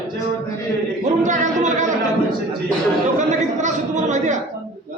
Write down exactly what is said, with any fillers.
म्हणून जागा तुम्हाला काय लोकांना किती त्रास होतो तुम्हाला माहिती का?